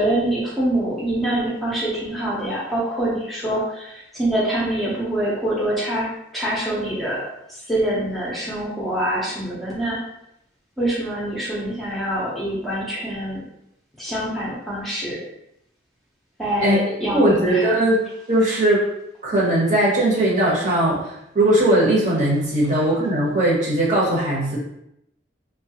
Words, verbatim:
觉得你父母引导你的方式挺好的呀，包括你说现在他们也不会过多插插手你的私人的生活啊什么的，那为什么你说你想要以完全相反的方式来养育？我觉得就是可能在正确引导上，如果是我力所能及的，我可能会直接告诉孩子。